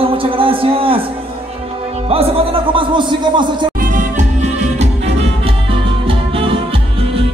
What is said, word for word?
Muchas gracias. Vamos a continuar con más música. Vamos a echar